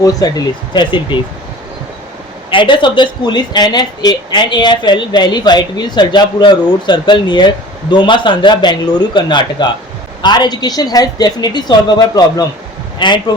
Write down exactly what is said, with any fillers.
sports facilities. Address of the school is N A F L Valley Whiteville, Sarjapura Road, Circle near Doma Sandra, Bengaluru, Karnataka. Our education has definitely solved our problem and